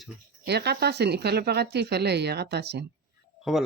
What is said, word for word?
Yakatasin, ifale pakati ifale yakatasin.